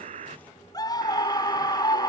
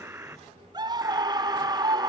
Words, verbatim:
(no speech)